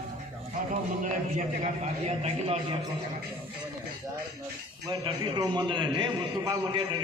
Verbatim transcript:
Apa mengenai biarkan dia lagi lagi apa? Tapi kalau mengenai ni, musuh apa dia